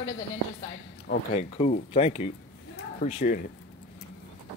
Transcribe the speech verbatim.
To the ninja side. Okay, cool. Thank you. Appreciate it.